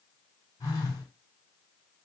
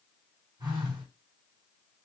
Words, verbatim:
(no speech)